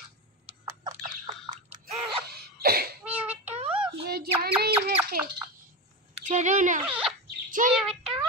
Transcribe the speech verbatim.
ये जाना ही है, चलो ना, चलो।